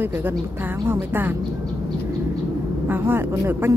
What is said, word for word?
Cả gần một tháng hoa mới tàn mà hoa lại còn nở quanh